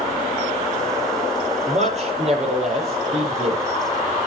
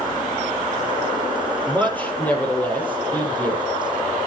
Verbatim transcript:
Much, nevertheless, he did.